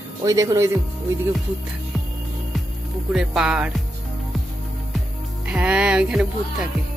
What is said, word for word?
ওই দেখুন ওই ওইদিকে ভূত থাকে, পুকুরের পাড়, হ্যাঁ ওইখানে ভূত থাকে।